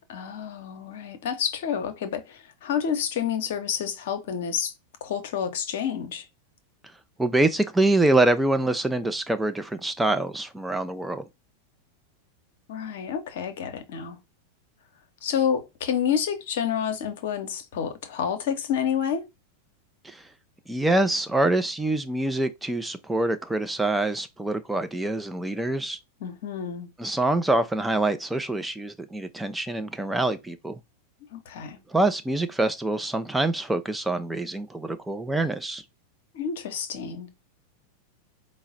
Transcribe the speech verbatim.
Oh, right. That's true. Okay, but how do streaming services help in this cultural exchange? Well, basically, they let everyone listen and discover different styles from around the world. Right. Okay, I get it now. So, can music genres influence pol- politics in any way? Yes, artists use music to support or criticize political ideas and leaders. Hmm. The songs often highlight social issues that need attention and can rally people. Okay. Plus, music festivals sometimes focus on raising political awareness. Interesting.